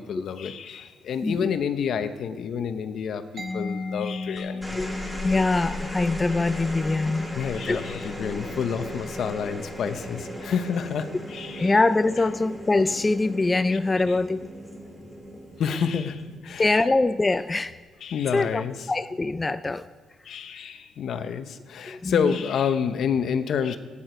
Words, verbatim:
People love it. And even in India, I think even in India, people love biryani. Yeah, Hyderabadi biryani. Hyderabadi biryani, full of masala and spices. Yeah, there is also Talshiri biryani. You heard about it? Kerala is there. It's a not Nice, spicy, not all. nice. So, um, in in terms